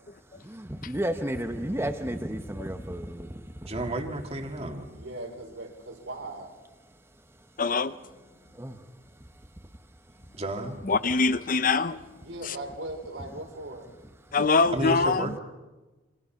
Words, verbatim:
You actually need to. You actually need to eat some real food. John, why you not cleaning up? Yeah, because why? Hello? Oh. John? Why do you need to clean out? Yeah, like what? Like what for? Hello, John?